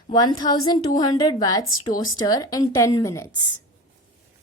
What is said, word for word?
one thousand two hundred watts toaster in ten minutes.